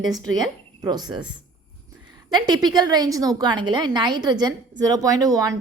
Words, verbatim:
Industrial process. Then typical range നോക്കുകയാണെങ്കിൽ nitrogen zero point one